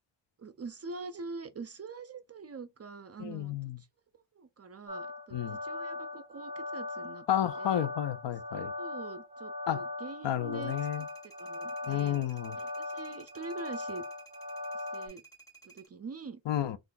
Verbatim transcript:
う薄味、薄味というか、あうの、ん。年上の方から、やっぱうん。父親がこう高血圧になっあ、てて、はいはいはいはい。そう、ちょっとあ、減なるほど塩で作っね。てたのうで、ん。私、一人暮らししてた時に、うん。